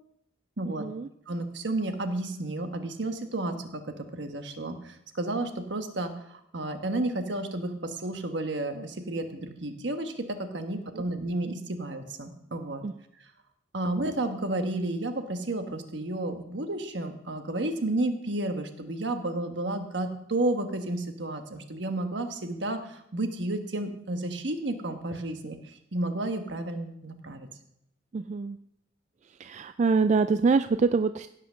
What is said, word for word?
Вот. Мгм. Ребенок всё мне объяснил, объяснил ситуацию, как это произошло. Сказала, что просто, а, она не хотела, чтобы их подслушивали секреты другие девочки, так как они потом над ними издеваются. Вот. М. А, мы это обговорили, и я попросила просто её в будущем, а, говорить мне первой, чтобы я была была готова к этим ситуациям, чтобы я могла всегда быть её тем защитником по жизни и могла её правильно направить. Мгм. Э, да, ты знаешь, вот это вот